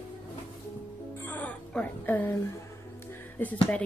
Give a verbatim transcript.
Right, um, this is bed